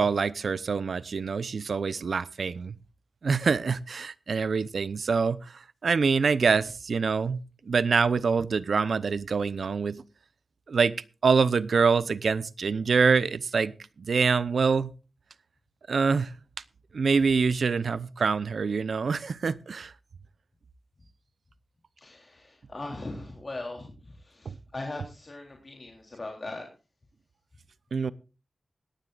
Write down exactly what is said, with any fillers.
likes her so much, you know, she's always laughing and everything. So, I mean, I guess, you know, but now with all of the drama that is going on with like all of the girls against Ginger, it's like, damn, well, uh, maybe you shouldn't have crowned her, you know? Uh, well, I have certain opinions about that.